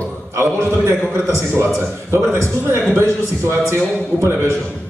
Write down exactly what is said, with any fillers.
Ale môže to byť aj konkrétna situácia. Dobre, tak skúsme nejakú bežnú situáciu, úplne bežnú.